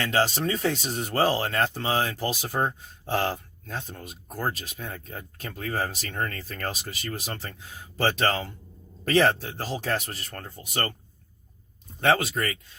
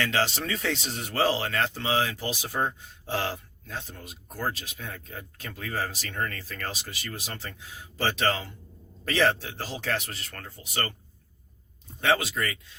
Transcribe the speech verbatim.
And uh, some new faces as well, Anathema and Pulsifer. Uh, Anathema was gorgeous, man. I, I can't believe I haven't seen her in anything else, because she was something. But um, but yeah, the, the whole cast was just wonderful. So that was great.